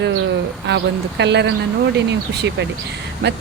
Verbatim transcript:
ಆ ಒಂದು ಕಲ್ಲರನ್ನು ನೋಡಿ ನೀವು ಖುಷಿಪಡಿ. ಮತ್ತು